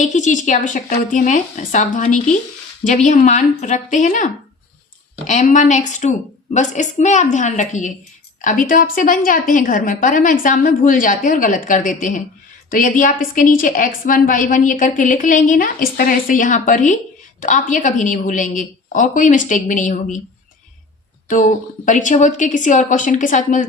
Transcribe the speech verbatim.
एक ही चीज की आवश्यकता होती है हमें सावधानी की, जब ये हम मान रखते हैं ना एम वन एक्स टू, बस इसमें आप ध्यान रखिए। अभी तो आपसे बन जाते हैं घर में, पर हम एग्जाम में भूल जाते हैं और गलत कर देते हैं। तो यदि आप इसके नीचे एक्स वन वाई वन ये करके लिख लेंगे ना इस तरह से यहाँ पर ही, तो आप ये कभी नहीं भूलेंगे और कोई मिस्टेक भी नहीं होगी। तो परीक्षा बोर्ड के किसी और क्वेश्चन के साथ मिलते